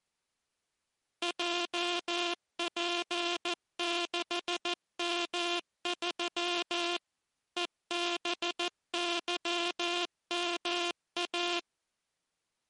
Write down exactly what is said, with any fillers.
(no speech)